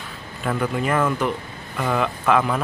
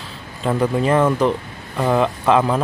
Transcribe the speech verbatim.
dan tentunya untuk uh, keamanan